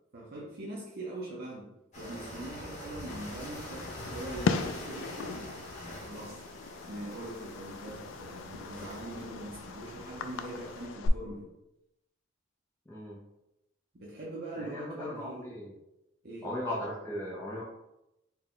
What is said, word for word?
ففي ناس كتير قوي شبهنا مستنيين مثلا خلاص من غرفة الكمبيوتر وبعدين ما يستحقوش حد من غير يكون في الفورم. امم بتحب بقى اللي يعني هو مثلا تقعد عمري ايه؟ عمري ما اعترفت عمري